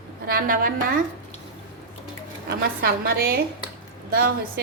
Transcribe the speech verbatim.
রান্না বান্না আমার সালমারে দেওয়া হয়েছে